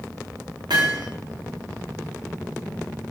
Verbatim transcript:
(no speech)